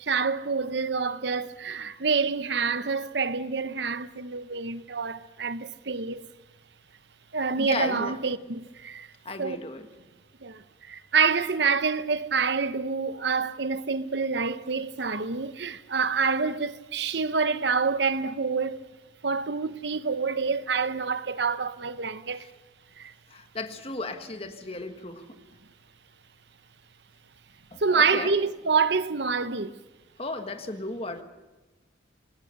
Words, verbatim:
Shahrukh poses of just waving hands or spreading their hands in the wind or at the space uh, near Yeah, the exactly. mountains. I agree So, to it. yeah. I just imagine if I'll do us in a simple lightweight sari, uh, I will just shiver it out and hold for two, three whole days. I will not get out of my blanket. That's true. Actually, that's really true. So my Okay. dream spot is Maldives. Oh, that's a blue word.